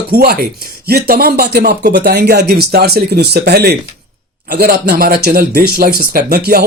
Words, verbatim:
हुआ है, ये तमाम बातें हम आपको बताएंगे आगे विस्तार से। लेकिन उससे पहले अगर आपने हमारा चैनल देश लाइव सब्सक्राइब न किया हो